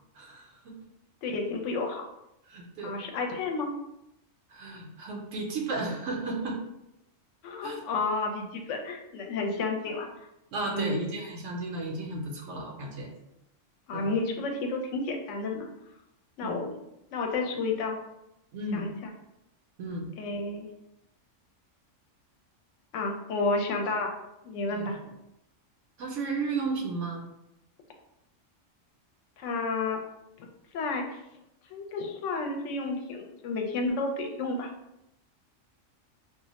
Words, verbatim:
对，也挺不友好。啊，是 iPad 吗？哦，笔记本，那很相近了。嗯，已经很相近了，已经很不错了，我感觉。啊，对，你出的题都挺简单的呢。那我嗯那我再出一道，想一嗯想。嗯，诶，啊，我想到了，你问吧。它是日用品吗？它不在，它应该算日用品，就每天都得用吧。